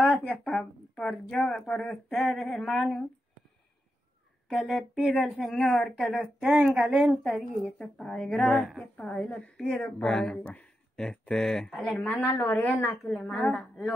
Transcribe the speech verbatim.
Gracias por, por yo, por ustedes, hermanos, que le pido al Señor que los tenga lentaditos, Padre. Gracias, bueno, Padre, les pido, Padre. Bueno, pues, este... a la hermana Lorena que le manda. ¿Ah?